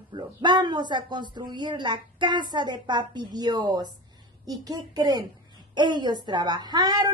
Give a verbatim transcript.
Vamos a construir la casa de Papi Dios. ¿Y qué creen? Ellos trabajaron